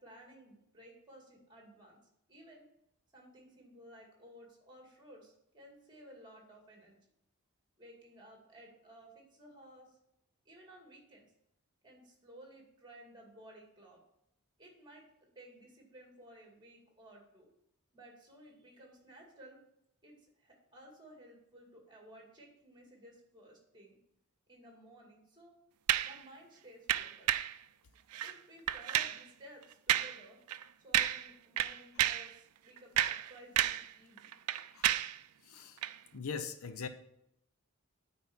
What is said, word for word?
planning breakfast in advance. Even something simple like oats or fruits can save a lot of energy. Waking up at a fixed hours, even on weekends, can slowly train the body clock. It might take discipline for a week or two, but soon it becomes natural. It's he- also helpful to avoid checking messages first thing in the morning so the mind stays focused. If we follow these steps together, solving morning chaos becomes surprisingly easy. Yes, exactly.